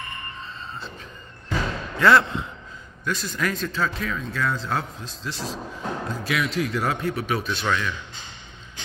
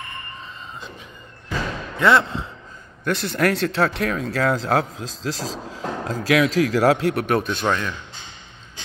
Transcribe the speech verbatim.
Yep. This is ancient Tartarian, guys. I, this, this is, I can guarantee you that our people built this right here.